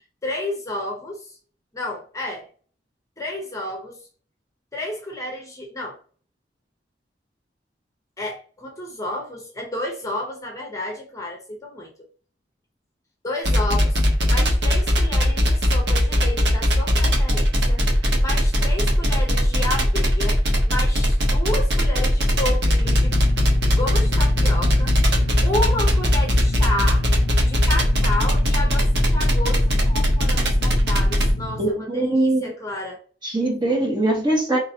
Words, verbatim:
três ovos, não, é, três ovos, três colheres de, não, é, quantos ovos? É dois ovos, na verdade, claro, sinto muito. Dois ovos, mais três colheres de sopa de leite da sua preferência, mais três colheres de aveia, mais duas colheres de polvilho de goma de tapioca, uma colher de chá de cacau e adoçante a gosto com morango descartáveis. Nossa, é uma delícia, Clara. Que delícia. Minha filha,